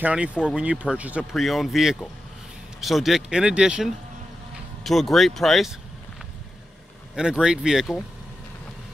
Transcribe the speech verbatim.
County Ford when you purchase a pre-owned vehicle. So Dick, in addition to a great price and a great vehicle,